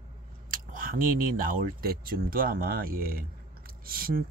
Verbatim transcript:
황인이 나올 때쯤도 아마 예, 신